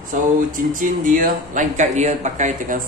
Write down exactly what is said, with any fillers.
So cincin dia, line guide dia pakai dengan